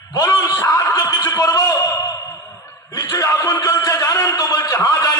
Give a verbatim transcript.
বলুন সাহায্য কিছু করবো? নিচে আগুন জ্বলছে জানেন তো? বলছে হ্যাঁ জানি।